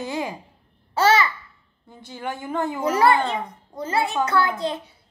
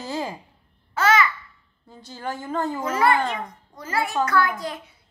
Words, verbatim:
ê nhìn chị là you know you là you know it called